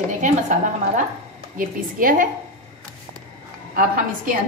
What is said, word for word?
देखें मसाला हमारा ये पीस गया है। अब हम इसके